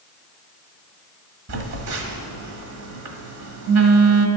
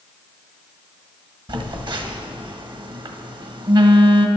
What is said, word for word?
Mm-hmm.